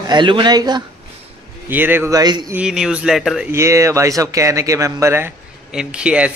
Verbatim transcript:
alumni का ये देखो गाइस, ई न्यूज़ लेटर, ये भाई साहब कहने के मेंबर हैं, इनकी ऐसी